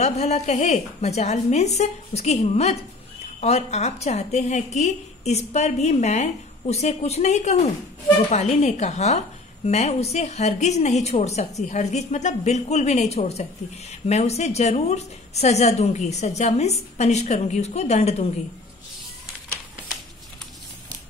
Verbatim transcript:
भला कहे मजाल मीन्स उसकी हिम्मत। और आप चाहते हैं कि इस पर भी मैं उसे कुछ नहीं कहूँ। गोपाली ने कहा, मैं उसे हरगिज नहीं छोड़ सकती। हरगिज मतलब बिल्कुल भी नहीं छोड़ सकती। मैं उसे जरूर सजा दूंगी। सजा मीन्स पनिश करूंगी, उसको दंड दूंगी।